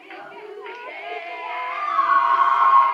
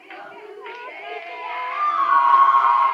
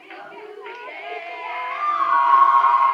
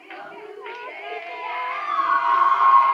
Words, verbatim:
(no speech)